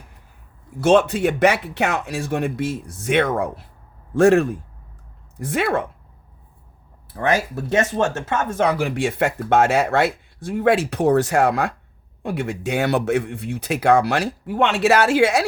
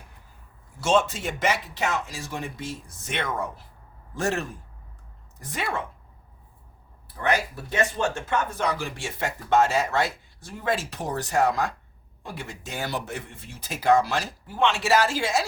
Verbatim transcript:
Go up to your bank account and it's going to be zero. Literally zero. All right. But guess what? The profits aren't going to be affected by that, right? Because we already poor as hell, man. We don't give a damn if, if you take our money. We want to get out of here anyway.